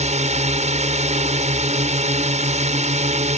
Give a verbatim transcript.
(no speech)